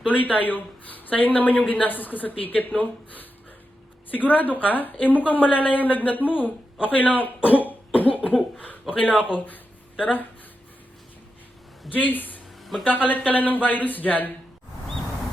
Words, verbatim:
Tuloy tayo. Sayang naman yung ginastos ko sa ticket, no? Sigurado ka? Eh mukhang malala yung lagnat mo. Okay lang ako. Okay lang ako. Tara. Jace, magkakalat ka lang ng virus dyan.